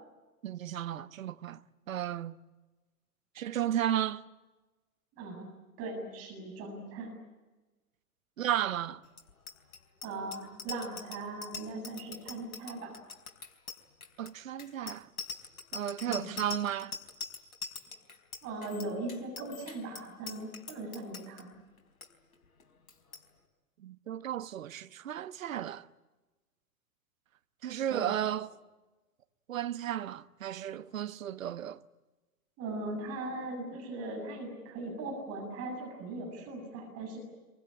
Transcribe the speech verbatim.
你已经想好了，这么快？呃，是中餐吗？嗯，对，是中餐。辣吗？呃，辣它应该算是川菜吧？哦，川菜。呃，它有汤吗？呃，有一些勾芡吧，但不能算有汤。都告诉我是川菜了。它是呃荤菜吗？还是荤素都有？嗯，它就是它也可以不荤，它就肯定有蔬菜，但是